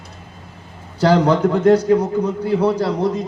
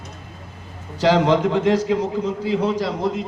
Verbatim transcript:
चाहे मध्य प्रदेश के मुख्यमंत्री हो, चाहे मोदी